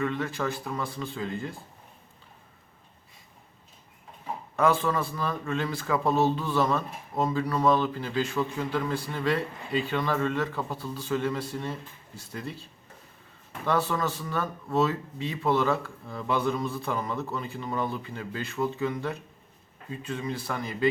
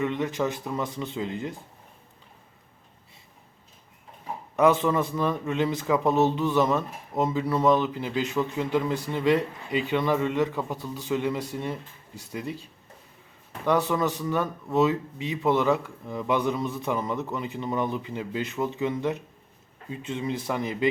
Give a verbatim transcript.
görevlileri çalıştırmasını söyleyeceğiz. Daha sonrasında rölemiz kapalı olduğu zaman on bir numaralı pine beş volt göndermesini ve ekrana röleler kapatıldı söylemesini istedik. Daha sonrasından beep olarak buzzer'ımızı tanımladık. on iki numaralı pine beş volt gönder. üç yüz milisaniye bekle.